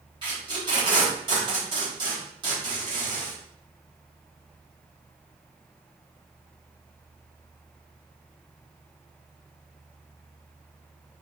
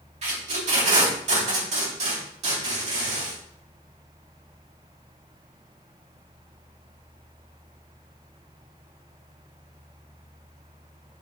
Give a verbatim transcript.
(no speech)